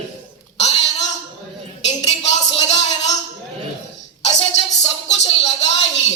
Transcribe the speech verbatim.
आया ना, एंट्री पास लगा है ना। अच्छा, जब सब कुछ लगा ही